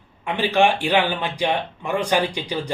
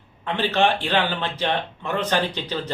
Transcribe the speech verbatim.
America, ఇరాన్ల మధ్య మరోసారి చర్చలు